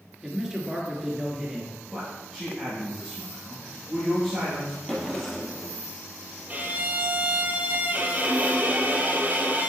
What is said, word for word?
Is Mister Barker did no hitting? What? She added with a smile. Will you silence?